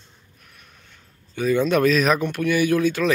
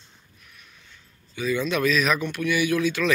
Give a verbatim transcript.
Yo digo, anda, a ver si saca un puñadillo litro de leche.